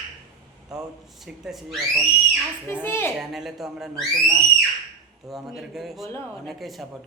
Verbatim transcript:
তাও শিখতেছি এখন, চ্যানেলে তো আমরা নতুন না, তো আমাদেরকে অনেকেই সাপোর্ট